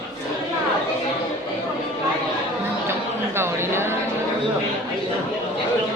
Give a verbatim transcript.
Trong cầu đi đó.